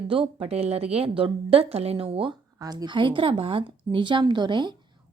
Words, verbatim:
ಇದು ಪಟೇಲರಿಗೆ ದೊಡ್ಡ ತಲೆನೋವು ಆಗಿದೆ. ಹೈದರಾಬಾದ್ ನಿಜಾಮ್ ದೊರೆ